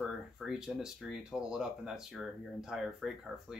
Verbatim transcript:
for, for each industry, total it up, and that's your, your entire freight car fleet.